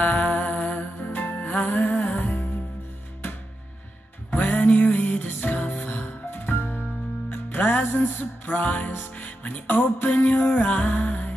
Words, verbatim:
When you rediscover a pleasant surprise, when you open your eyes.